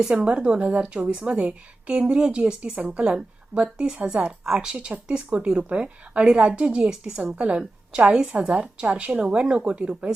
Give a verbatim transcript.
डिसेंबर दोन हजार चोवीस मध्ये केंद्रीय जीएसटी संकलन बत्तीस हजार आठशे छत्तीस कोटी रुपये आणि राज्य जीएसटी संकलन चाळीस हजार चारशे नव्याण्णव कोटी रुपये